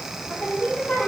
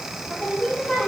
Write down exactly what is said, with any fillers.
(no speech)